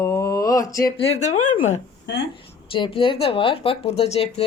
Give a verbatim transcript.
Oo, cepleri de var mı? He? Cepleri de var. Bak burada cepleri.